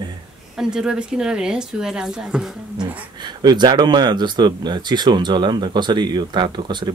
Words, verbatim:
अनि त्यो रोबेस किनेर भने सुएर आउँछ आजतिर यो जाडोमा जस्तो चिसो हुन्छ होला नि त कसरी यो तातो कसरी